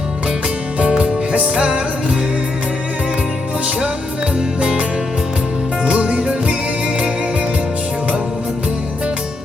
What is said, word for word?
햇살은 늘 부셨는데